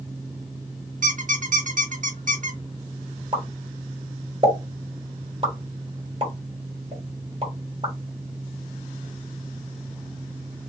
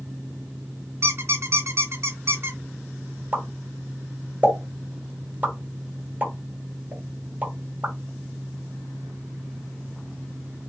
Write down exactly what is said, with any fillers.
(no speech)